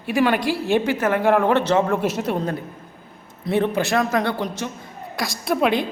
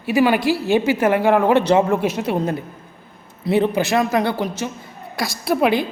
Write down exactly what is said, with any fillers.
ఇది మనకి ఏపీ తెలంగాణలో కూడా జాబ్ లొకేషన్ అయితే ఉందండి. మీరు ప్రశాంతంగా కొంచెం కష్టపడి